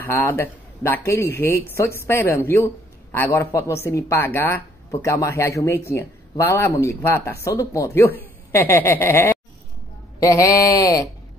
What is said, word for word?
daquele jeito, só te esperando, viu? Agora falta você me pagar, porque eu amarrei a jumentinha. Vai lá, meu amigo, vá, tá só do ponto, viu? É,